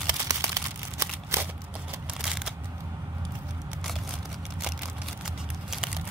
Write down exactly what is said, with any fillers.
(no speech)